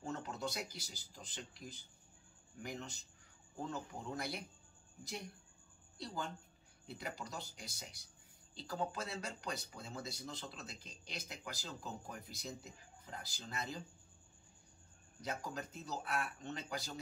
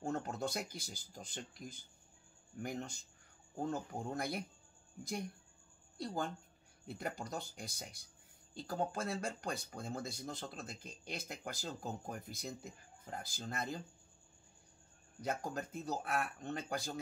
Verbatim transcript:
uno por dos equis es dos equis menos uno por una y. Y igual, y tres por dos es seis. Y como pueden ver, pues podemos decir nosotros de que esta ecuación con coeficiente fraccionario, ya convertido a una ecuación